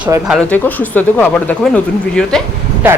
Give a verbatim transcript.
সবাই ভালো থেকো, সুস্থ থেকো, আবারও দেখাবে নতুন ভিডিওতে।